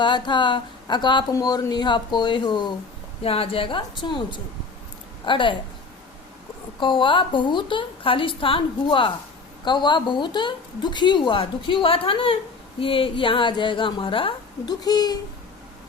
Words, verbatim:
कहा था अकाप मोरनी हाप कोई हो, यहाँ आ जाएगा चोंच। अड़े कौवा बहुत खालिस्तान हुआ, कौवा बहुत दुखी हुआ, दुखी हुआ था ना, ये यहाँ आ जाएगा हमारा दुखी।